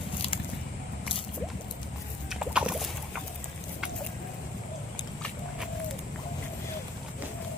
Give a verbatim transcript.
(no speech)